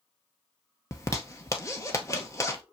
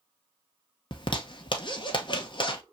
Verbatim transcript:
(no speech)